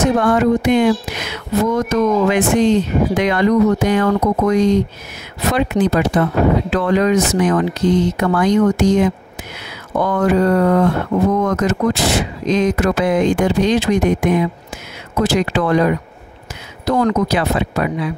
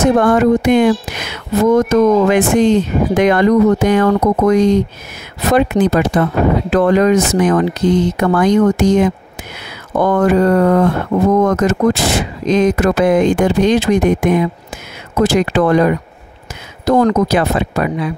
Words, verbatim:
बच्चे बाहर होते हैं वो तो वैसे ही दयालु होते हैं, उनको कोई फ़र्क नहीं पड़ता, डॉलर्स में उनकी कमाई होती है और वो अगर कुछ एक रुपए इधर भेज भी देते हैं, कुछ एक डॉलर, तो उनको क्या फ़र्क पड़ना है।